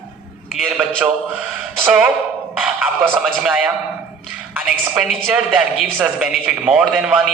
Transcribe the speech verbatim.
Clear बच्चों? सो so, आपको समझ में आया? An expenditure that gives us benefit more than one